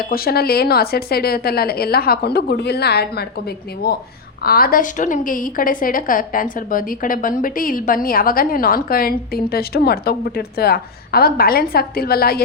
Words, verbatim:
ಕ್ವಶನಲ್ಲಿ ಏನು asset side ಇರುತ್ತಲ್ಲ ಎಲ್ಲ ಹಾಕ್ಕೊಂಡು ಗುಡ್ ವಿಲ್ನ ಆ್ಯಡ್ ಮಾಡ್ಕೋಬೇಕು ನೀವು. ಆದಷ್ಟು ನಿಮಗೆ ಈ ಕಡೆ ಸೈಡೇ ಕರೆಕ್ಟ್ ಆನ್ಸರ್ ಬರೋದು. ಈ ಕಡೆ ಬಂದುಬಿಟ್ಟು ಇಲ್ಲಿ ಬನ್ನಿ, ಆವಾಗ ನೀವು ನಾನ್ ಕರೆಂಟ್ ಇಂಟ್ರೆಸ್ಟು ಮರ್ತೋಗ್ಬಿಟ್ಟಿರ್ತೀರ. ಆವಾಗ ಬ್ಯಾಲೆನ್ಸ್ ಆಗ್ತಿಲ್ವಲ್ಲ,